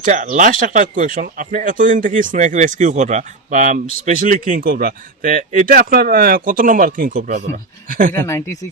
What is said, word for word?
আচ্ছা, লাস্ট একটা কোয়েশন, আপনি এতদিন থেকে স্নেক রেস্কিউ করা বা স্পেশালি কিং কোবরা, তো এটা আপনার কত নম্বর কিং কোবরা? এটা নাইনটি সিক্স